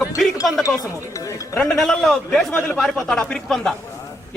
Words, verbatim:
పిరికి పంద కోసము రెండు నెలల్లో దేశ మధ్యలో పారిపోతాడు ఆ పిరికి పంద.